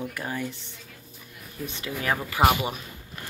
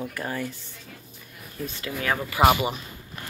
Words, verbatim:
Guys, Houston, we have a problem.